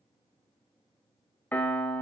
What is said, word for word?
(no speech)